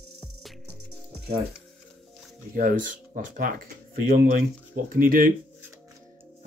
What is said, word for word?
Okay, here he goes, last pack for Youngling. What can he do?